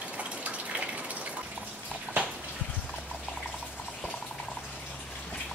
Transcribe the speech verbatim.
(no speech)